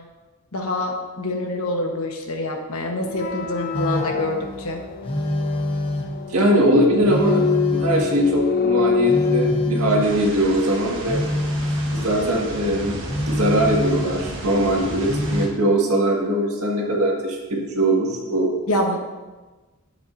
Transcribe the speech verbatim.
daha gönüllü olur bu işleri yapmaya. Nasıl yapıldığını falan da gördükçe. Yani olabilir ama her şey çok maliyetli bir hale geliyor o zaman. Zaten e, zarar ediyorlar. Normal üretim yapıyor olsalar bile, o yüzden ne kadar teşvik edici olur bu. Ya